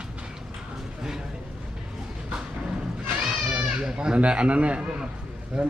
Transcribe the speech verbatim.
นั่นแหละอันนั้นเนี่ย